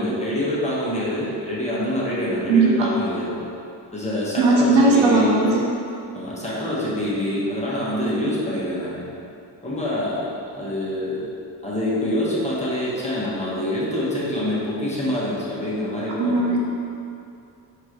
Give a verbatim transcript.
Ready पे काम हो गया है रेडी अंदर रेडी रेडी पे काम हो गया there's a ஆ sector சின்ன வயசுல வச்சிருக்கீங்க வாங்கும்போது. செக்டர் வச்சிருக்கீங்க அதனால நான் வந்து யூஸ் பண்ணியிருக்கேன் நானு. ரொம்ப அது அது இப்ப யோசிச்சு பார்த்தாலே ச்சே நம்ம அத எடுத்து வச்சிருக்கலாமே பொக்கிஷமா இருந்துச்சு அப்படிங்கிற மாரி ஆமா. தோணுது.